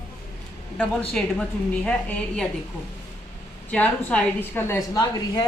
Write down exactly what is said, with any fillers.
Double shade में चुन्नी है। ए या देखो चारों साइड इसका लेस लग रही है।